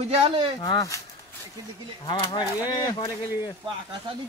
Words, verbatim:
Jalan. Ha. Kili-kili. Ha, ha, ye, boleh kili. Pak, kasar ni